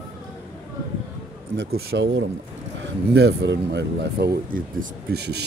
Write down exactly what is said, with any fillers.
Nako shower, never in my life I will eat this piece of shit.